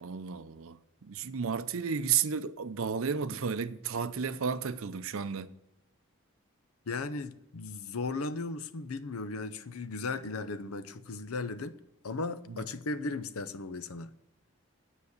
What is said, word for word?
Allah Allah. Şu Martı ile ilgisini de bağlayamadım öyle. Tatile falan takıldım şu anda. Yani zorlanıyor musun bilmiyorum yani çünkü güzel ilerledim ben çok hızlı ilerledim ama açıklayabilirim istersen olayı sana.